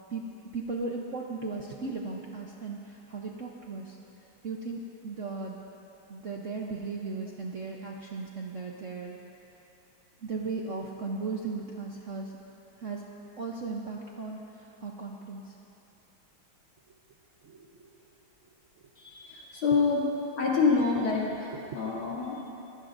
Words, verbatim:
pe people who are important to us feel about us and how they talk to us? Do you think the, the their behaviors and their actions and their their the way of conversing with us has has also impact on our confidence? So I think no, like uh,